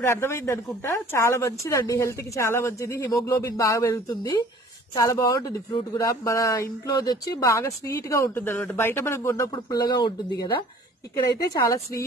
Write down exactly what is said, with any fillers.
ఇప్పుడు అర్థమైంది అనుకుంటా. చాలా మంచిదండి, హెల్త్ కి చాలా మంచిది, హిమోగ్లోబిన్ బాగా పెరుగుతుంది, చాలా బాగుంటుంది. ఫ్రూట్ కూడా మన ఇంట్లో వచ్చి బాగా స్వీట్ గా ఉంటుంది అనమాట. బయట మనం కొన్నప్పుడు పుల్లగా ఉంటుంది కదా, ఇక్కడైతే చాలా స్వీట్